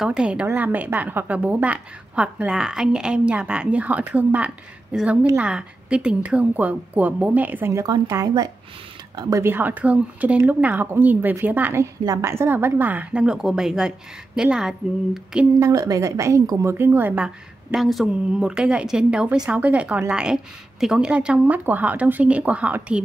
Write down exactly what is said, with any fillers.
Có thể đó là mẹ bạn hoặc là bố bạn hoặc là anh em nhà bạn, nhưng họ thương bạn giống như là cái tình thương của, của bố mẹ dành cho con cái vậy. Bởi vì họ thương cho nên lúc nào họ cũng nhìn về phía bạn ấy, là bạn rất là vất vả. Năng lượng của bảy gậy nghĩa là cái năng lượng bảy gậy vẽ hình của một cái người mà đang dùng một cây gậy chiến đấu với sáu cây gậy còn lại ấy, thì có nghĩa là trong mắt của họ, trong suy nghĩ của họ thì